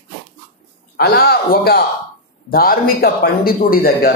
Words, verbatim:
అలా ఒక ధార్మిక పండితుడి దగ్గర